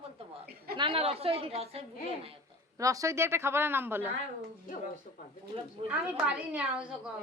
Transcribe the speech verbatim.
না না রসই রসই দিয়ে একটা খাবারের নাম বলো। আমি পারি না।